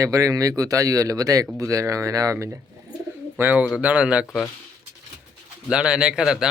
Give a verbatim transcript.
ભરીને મીકું તાજ્યું એટલે બધા કબૂતર આવે ને આવા મીંડા હું આવ્યો તો દાણા નાખવા દાણા નાખ્યા હતા